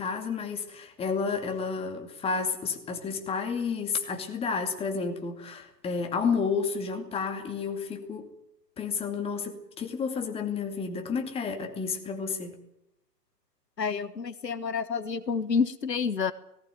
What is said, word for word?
casa, mas ela, ela faz os, as principais atividades, por exemplo, é, almoço, jantar, e eu fico pensando, nossa, o que que eu vou fazer da minha vida? Como é que é isso pra você? Aí eu comecei a morar sozinha com vinte e três anos.